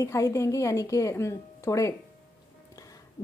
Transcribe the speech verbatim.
दिखाई देंगे, यानी कि थोड़े